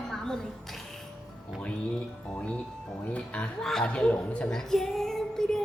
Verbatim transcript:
หมาหมดเลยโอ้ยโอ้ยโอ้ยอ่ะตาเทียนหลงใช่ไหม